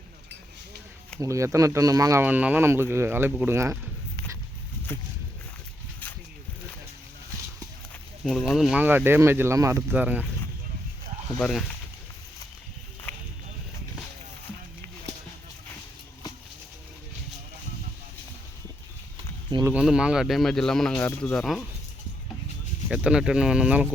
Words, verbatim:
உங்களுக்கு எத்தனை டன் மாங்காய் வேணுனாலும் நம்மளுக்கு அழைப்பு கொடுங்க. உங்களுக்கு வந்து மாங்காய் டேமேஜ் இல்லாமல் அறுத்து தரேங்க. பாருங்கள், உங்களுக்கு வந்து மாங்காய் டேமேஜ் இல்லாமல் நாங்கள் அறுத்து தரோம். எத்தனை டன் வேணுனாலும்